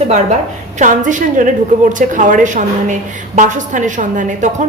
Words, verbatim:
বারবার ট্রানজিশন জোনে ঢুকে পড়ছে খাবারের সন্ধানে, বাসস্থানের সন্ধানে, তখন